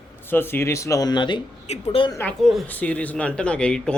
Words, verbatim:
So సిరీస్లో ఉన్నది. ఇప్పుడు నాకు సిరీస్లో అంటే నాకు ఎయిట్